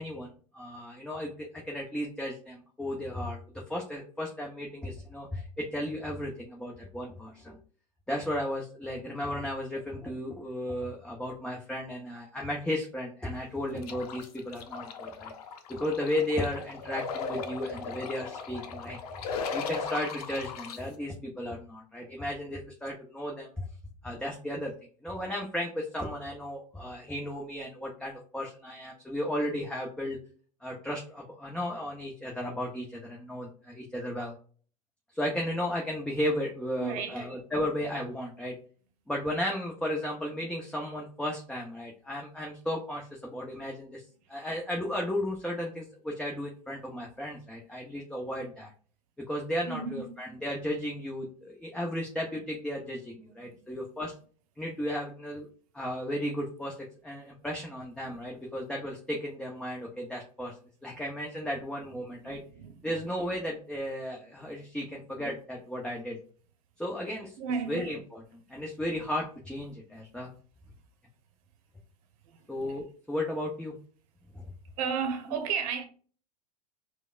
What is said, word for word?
anyone. Uh, you know, I, ca- I can at least judge them who they are. The first first time meeting is, you know, it tell you everything about that one person. That's what I was like. Remember when I was referring to you uh, about my friend, and I, I met his friend, and I told him, bro, these people are not good, right? Because the way they are interacting with you and the way they are speaking, right, you can start to judge them that these people are not right. Imagine if you start to know them. Uh, that's the other thing. You know, when I'm frank with someone, I know uh, he know me and what kind of person I am. So we already have built uh, trust up, uh, know on each other, about each other, and know uh, each other well. So I can, you know, I can behave it, uh, Right. uh, whatever way I want, right? But when I'm, for example, meeting someone first time, right, i'm i'm so conscious about, imagine this, i i, I do i do do certain things which I do in front of my friends, right? I at least avoid that, because they are not your Mhm. friend. They are judging you. E- every step you take, they are judging you, right? So your first, you need to have, you know, a very good first ex- uh, impression on them, right? Because that will stick in their mind. Okay, that person is like I mentioned that one moment, right? There's no way that uh, her- she can forget that what I did. So again, it's, it's Right. very important, and it's very hard to change it as well. Yeah. So so what about you? Uh, okay, I